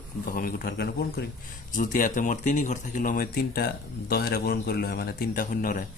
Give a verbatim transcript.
তখন আমি গুঠার কারণে পূরণ করি। যদি এতে মোর তিনই ঘর থাকিল, আমি তিনটা দহেরা পূরণ করিলে হয়, মানে তিনটা শূন্যরে